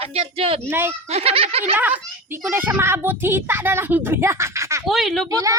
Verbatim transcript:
Agyat dyan. Nay, di ko na siya maabot. Hita na lang. Uy, lubot na